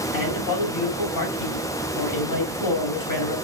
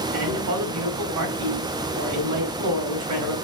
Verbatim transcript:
and all of you who are working or in my core, which ran